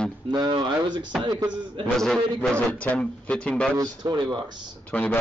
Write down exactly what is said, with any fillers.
No, I was excited because it was it was it ten, fifteen bucks? It was twenty bucks. Twenty bucks.